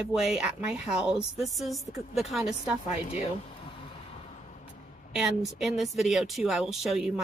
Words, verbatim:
driveway at my house. This is the, the kind of stuff I do. And in this video too, I will show you my